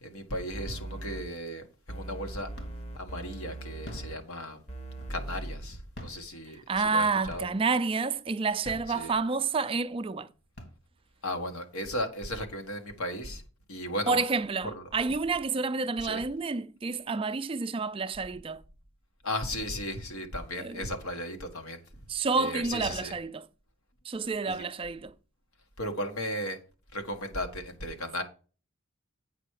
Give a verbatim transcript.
En mi país es uno que es una bolsa amarilla que se llama Canarias. No sé si, si lo has Ah, escuchado. Canarias es la yerba Sí. famosa en Uruguay. Ah, bueno, esa, esa es la que venden en mi país. Y Por bueno, ejemplo, por... hay una que seguramente también la Sí. venden, que es amarilla y se llama Playadito. Ah, sí, sí, sí, también. Eh, Esa playadito también. Yo Eh, tengo sí, la sí, sí. Playadito. Yo soy de la Y- Playadito. Pero ¿cuál me recomendaste entre Canarias?